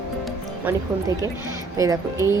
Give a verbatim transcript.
অনেকক্ষণ থেকে। তো এই দেখো এই